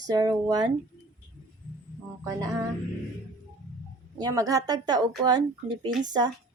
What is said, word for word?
zero one. O, kana ha. Yan, maghatag ta og kuan, dipinsa.